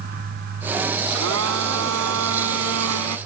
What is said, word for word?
(no speech)